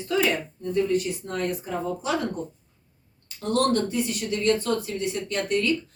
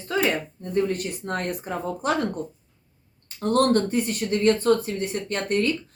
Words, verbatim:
історія, не дивлячись на яскраву обкладинку. Лондон, тисяча дев'ятсот сімдесят п'ятий рік.